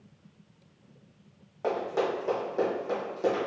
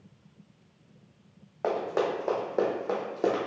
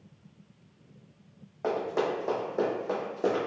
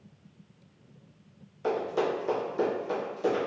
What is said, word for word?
(no speech)